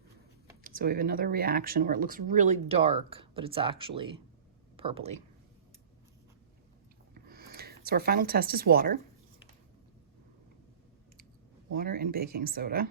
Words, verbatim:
So we have another reaction where it looks really dark, but it's actually purpley. So our final test is water. Water and baking soda.